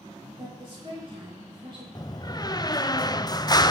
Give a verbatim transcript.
But the springtime, fresh